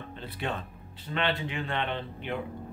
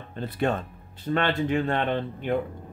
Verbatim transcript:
and it's gone. Just imagine doing that on your